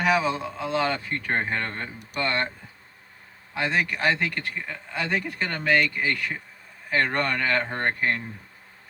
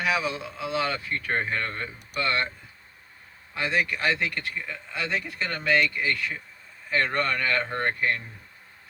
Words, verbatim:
have a, a lot of future ahead of it, but I think I think it's I think it's going to make a sh a run at Hurricane